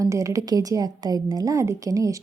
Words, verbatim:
ಒಂದೆರಡು K G ಹಾಕ್ತಾ ಇದ್ನಲ್ಲ ಅದಕ್ಕೇ ಎಷ್ಟು